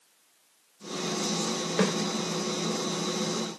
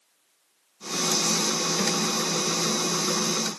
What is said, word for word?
(no speech)